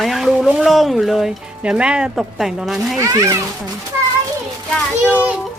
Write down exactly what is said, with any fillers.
ยังรูโล่งๆอยู่เลยเดี๋ยวแม่จะตกแต่งตรงนั้นให้อีกทีนะคะ